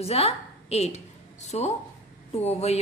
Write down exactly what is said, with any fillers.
eight. So two over here.